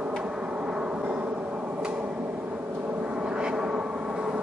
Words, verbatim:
(no speech)